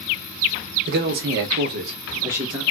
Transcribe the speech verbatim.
The girls here bought it. Has she done?